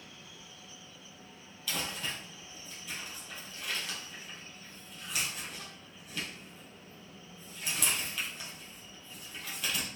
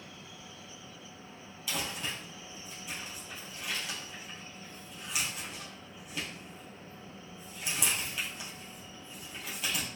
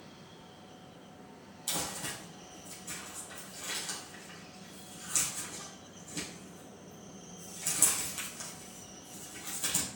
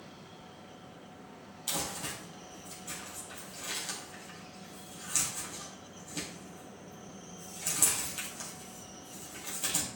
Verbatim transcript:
(no speech)